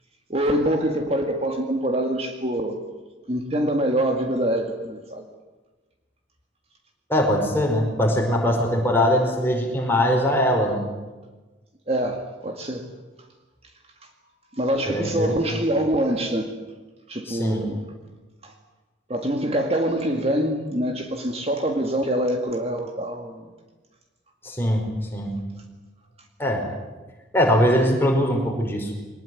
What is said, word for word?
Ou então que você pode pra próxima temporada, tipo, entenda melhor a vida da Abby, sabe? É, pode ser, né? Pode ser que na próxima temporada eles se dediquem mais a ela, né? É, pode ser. Mas acho que precisa construir algo antes, né? Tipo, Sim. pra tu não ficar até o ano que vem, né? Tipo assim, só com a visão que ela é cruel e tal. Sim, sim. É. É, talvez eles introduzam um pouco disso.